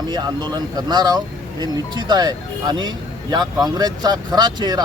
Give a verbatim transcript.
आम्ही आंदोलन करणार आहोत हे निश्चित आहे आणि या काँग्रेसचा खरा चेहरा